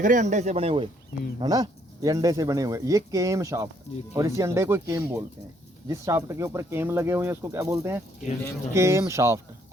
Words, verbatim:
अंडे से बने हुए है ना, ये अंडे से बने हुए, ये केम शाफ्ट, और इसी अंडे को केम बोलते हैं। जिस शाफ्ट के ऊपर केम लगे हुए हैं उसको क्या बोलते हैं? केम शाफ्ट।